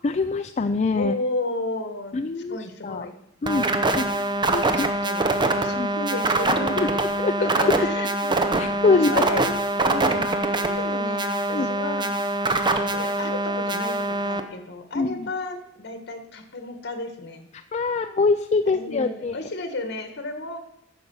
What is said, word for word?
なりましたね。なおお、すごりました。いすごい。うん。じゃあ、私も今度行こうかな。そうですか。でもね、私は、え、会ったことないことあるけど、あれば、うん。だいたいタピモカですね。ああ、美味しいですよあれ、美味しいね。ですよね。それも